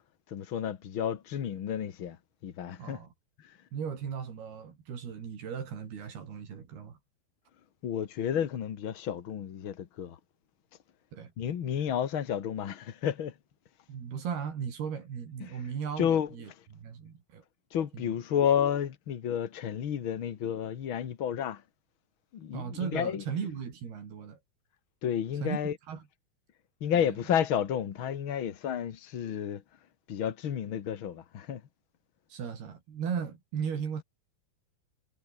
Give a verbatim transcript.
怎么说呢，比较知名的那些一般。哦，你有听到什么就是你觉得可能比较小众一些的歌吗？我觉得可能比较小众一些的歌，对，民民谣算小众吗？嗯不算啊，你说呗，你你我民谣我就也应该是没有就比如听过。说那个陈粒的那个《易燃易爆炸》，应哦，这应该个陈粒我也听蛮多的，对，应陈粒该他应该也不算小众，他应该也算是比较知名的歌手吧。是啊是啊，那你有听过